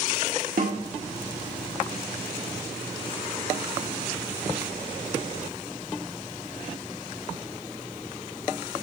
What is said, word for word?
(no speech)